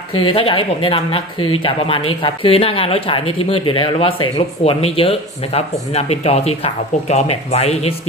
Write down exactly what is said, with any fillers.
คือถ้าอยากให้ผมแนะนำนะคือจะประมาณนี้ครับคือหน้างานรถฉายนี่ที่มืดอยู่แล้วแล้วว่าแสงรบกวนไม่เยอะนะครับผมนำเป็นจอสีขาวพวกจอแมทไวท์ เอช